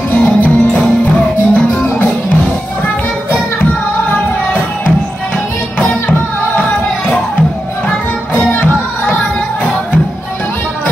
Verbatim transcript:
(no speech)